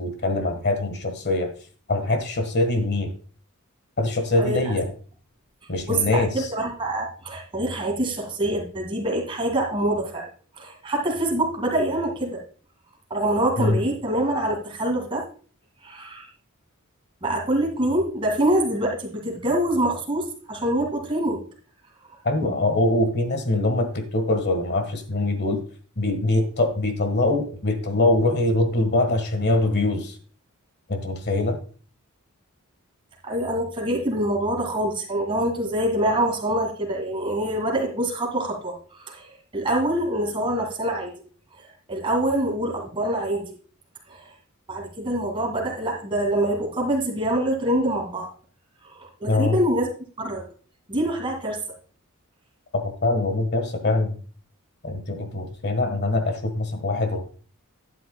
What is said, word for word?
بيتكلم عن حياتهم الشخصيه. طب حياتي الشخصيه دي لمين؟ حياتي الشخصيه دي ليا مش بص بعد كده للناس. كمان بقى تغيير حياتي الشخصية ده دي بقت حاجة موضة فعلا. حتى الفيسبوك بدأ يعمل كده رغم ان هو كان مم. بعيد تماما عن التخلف ده. بقى كل اتنين ده في ناس دلوقتي بتتجوز مخصوص عشان يبقوا تريننج. ايوه اه وفي ناس من اللي هم التيك توكرز ولا ما اعرفش اسمهم ايه دول بي- بيط- بيطلعوا بيطلعوا ويروحوا يردوا لبعض عشان ياخدوا فيوز. انت متخيله؟ ايوه انا اتفاجئت بالموضوع ده خالص، يعني لو انتوا ازاي يا جماعة وصلنا لكده؟ يعني هي بدأت بص خطوة خطوة. الأول نصور نفسنا عادي، الأول نقول أخبارنا عادي، بعد كده الموضوع بدأ لا ده لما يبقوا كابلز بيعملوا ترند مع بعض. الغريبة اه إن الناس بتتفرج، دي لوحدها كارثة. هو فعلا الموضوع كارثه فعلا. انت انت متخيله ان انا اشوف مثلا واحد